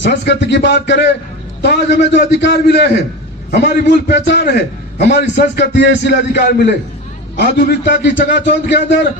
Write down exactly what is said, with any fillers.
संस्कृति की बात करें तो आज हमें जो अधिकार मिले हैं, हमारी मूल पहचान है, हमारी संस्कृति है, इसीलिए अधिकार मिले। आधुनिकता की चकाचौंध के अंदर